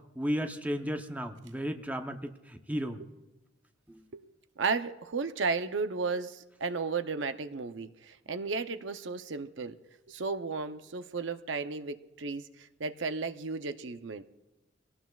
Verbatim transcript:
We are strangers now. Very dramatic hero. Our whole childhood was an overdramatic movie, and yet it was so simple, so warm, so full of tiny victories that felt like huge achievement.